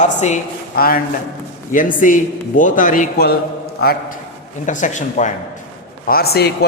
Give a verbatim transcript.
R C and N C both are equal at intersection point. R C equal